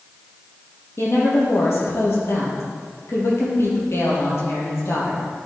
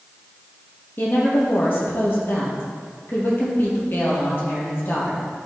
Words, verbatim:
He had never before supposed that, could Wickham be prevailed on to marry his daughter.